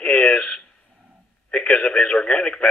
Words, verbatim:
is because of his organic matter.